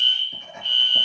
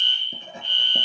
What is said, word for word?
(no speech)